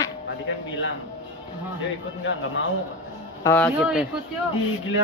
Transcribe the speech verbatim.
Tadi kan bilang, dia ikut nggak nggak mau. Oh, gitu. Ikut yuk. Di